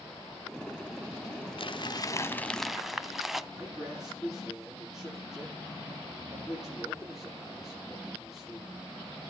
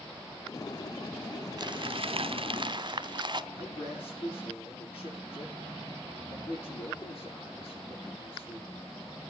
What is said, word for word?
The grass is there, the children, and when you open his eyes, what did he see?